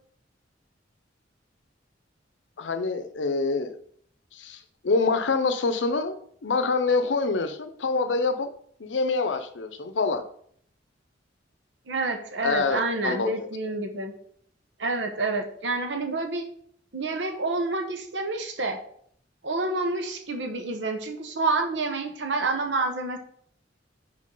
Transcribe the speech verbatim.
Hani e, o makarna sosunu makarnaya koymuyorsun. Tavada yapıp yemeye başlıyorsun falan. Evet, evet, Evet, aynen anladım. dediğin gibi. Evet, evet. Yani hani böyle bir yemek olmak istemiş de olamamış gibi bir izlenim. Çünkü soğan yemeğin temel ana malzemesi.